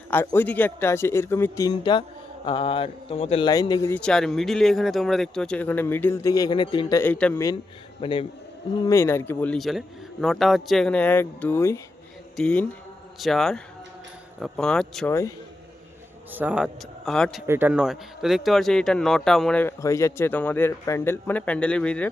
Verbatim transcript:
আর ওইদিকে একটা আছে, এরকমই তিনটা। আর তোমাদের লাইন দেখে দিচ্ছি। আর মিডিলে এখানে তোমরা দেখতে পাচ্ছ, এখানে মিডিল থেকে এখানে তিনটা, এইটা মেন মানে মেন আর কি বললেই চলে। নটা হচ্ছে এখানে এক দুই তিন চার পাঁচ ছয় সাত আট, এটা নয়। তো দেখতে পাচ্ছি এটা নটা মানে হয়ে যাচ্ছে তোমাদের প্যান্ডেল, মানে প্যান্ডেলের ভিতরে